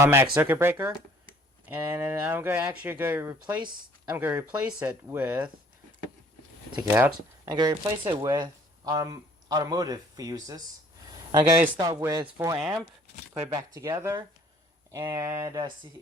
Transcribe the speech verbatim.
Max Circuit Breaker, and I'm going to actually going to replace. I'm going to replace it with. Take it out. I'm going to replace it with um automotive fuses. I'm going to start with four amp, put it back together, and uh, see.